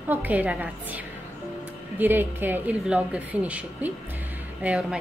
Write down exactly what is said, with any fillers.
Ok ragazzi, direi che il vlog finisce qui, è ormai